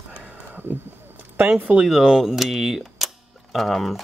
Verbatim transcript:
Thankfully, though, the um,